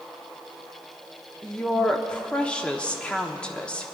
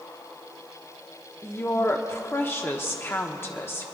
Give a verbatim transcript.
Your precious Countess